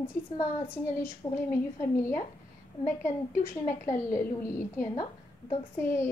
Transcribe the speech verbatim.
نسيت ما سيناليش بوغ لي ميليو فاميليال ما كنديوش الماكله للوليد ديالنا دونك سي